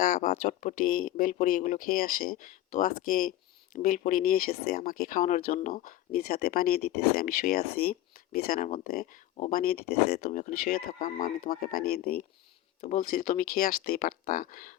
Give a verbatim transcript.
ফুচকা বা চটপটি বেলপুরি এগুলো খেয়ে আসে। তো আজকে বেলপুরি নিয়ে এসেছে আমাকে খাওয়ানোর জন্য, নিজ হাতে বানিয়ে দিতেছে। আমি শুয়ে আছি বিছানার মধ্যে, ও বানিয়ে দিতেছে, তুমি ওখানে শুয়ে থাকো আম্মা, আমি তোমাকে বানিয়ে দিই। তো বলছি তুমি খেয়ে আসতেই পারতা,